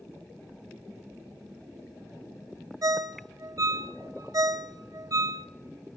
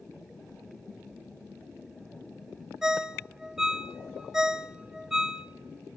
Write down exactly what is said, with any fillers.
(no speech)